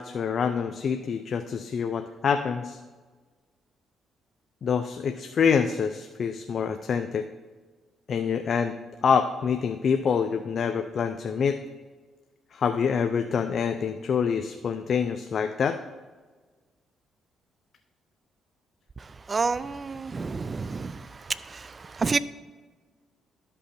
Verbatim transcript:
to a random city just to see what happens, those experiences feels more authentic, and you end up meeting people you've never planned to meet. Have you ever done anything truly spontaneous like that? Um, have you